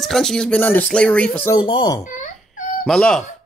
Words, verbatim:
This country has been under slavery for so long. My love.